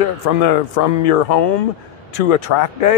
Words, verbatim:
from the from your home to a track day.